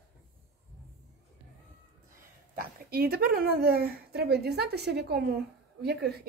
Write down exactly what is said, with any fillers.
Так, і тепер нам треба дізнатися, в якому, в яких